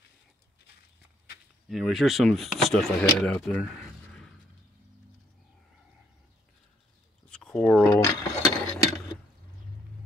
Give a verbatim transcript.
Anyways, here's some stuff I had out there. It's coral.